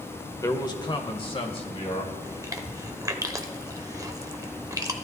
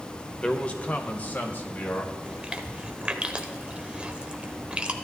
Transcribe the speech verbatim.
There was common sense in the army.